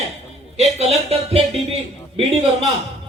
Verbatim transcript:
एक कलेक्टर थे dB BD Verma